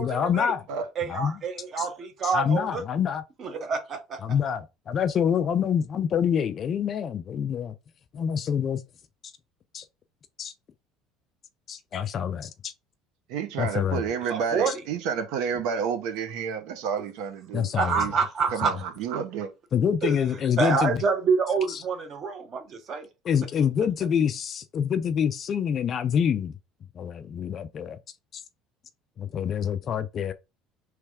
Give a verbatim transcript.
No, I'm not. Uh, A R P I'm not. I'm not. I'm not. I'm actually, I'm, I'm thirty-eight. Amen. Amen. I'm not so good. That's all right. He trying That's to put right. everybody. He trying to put everybody over than him. That's all he trying to do. That's all. Right. Come on, you up there. The good thing is, it's good to. I'm trying to be the oldest one in the room. I'm just saying. It's it's good to be it's good to be seen and not viewed. All right, you up there. Okay, there's a part there.